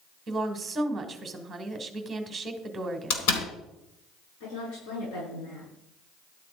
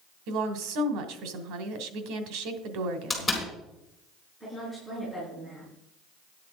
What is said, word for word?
She longed so much for some honey that she began to shake the door again. I cannot explain it better than that.